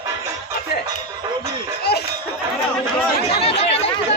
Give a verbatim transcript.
আছে